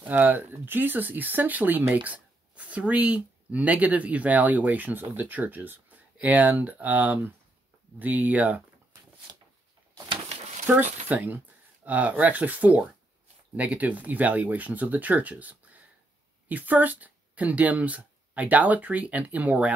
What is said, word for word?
uh, Jesus essentially makes three negative evaluations of the churches. And um, the uh, first thing, uh, or actually four negative evaluations of the churches. He first condemns idolatry and immorality.